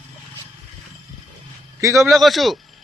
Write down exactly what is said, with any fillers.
কি কৰিবলৈ কৈছোঁ?